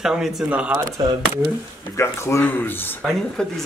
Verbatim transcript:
Tell me it's in the hot tub, dude. You've got clues. I need to put these